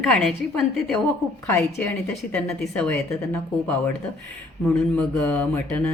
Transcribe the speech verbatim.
खाण्याची, पण ते तेव्हा खूप खायचे आणि तशी त्यांना ती सवय येतं, त्यांना खूप आवडतं. म्हणून मग मटण